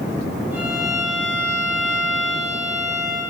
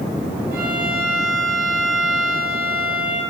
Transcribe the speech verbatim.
(no speech)